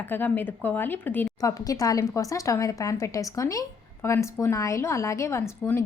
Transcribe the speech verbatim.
చక్కగా మెదుపుకోవాలి. ఇప్పుడు దీని పప్పుకి తాలింపు కోసం స్టవ్ మీద ప్యాన్ పెట్టేసుకొని వన్ స్పూన్ ఆయిల్ అలాగే వన్ స్పూన్